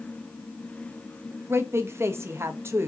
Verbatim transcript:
Great big face he had too.